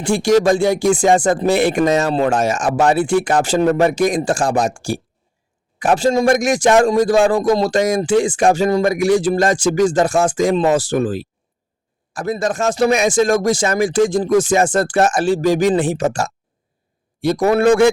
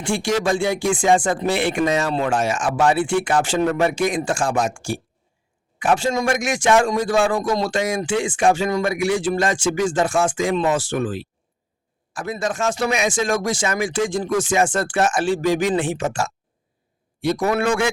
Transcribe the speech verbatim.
थी कि बल्दिया की सियासत में एक नया मोड़ आया। अब बारी थी काप्शन मेंबर के इंतखाबात की। काप्शन मेंबर के लिए चार उम्मीदवारों को मुतय्यन थे। इस काप्शन मेंबर के लिए जुमला छब्बीस दरखास्तें मौसूल हुई। अब इन दरखास्तों में ऐसे लोग भी शामिल थे जिनको सियासत का अली बे भी नहीं पता। ये कौन लोग हैं?